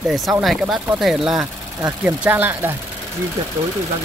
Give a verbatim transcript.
để sau này các bác có thể là à, kiểm tra lại đây. Zin tuyệt đối từ